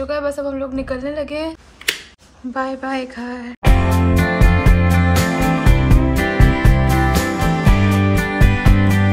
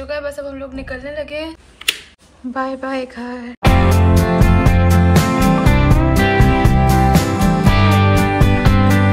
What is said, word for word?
तो क्या बस अब हम लोग निकलने लगे हैं। बाय बाय घर।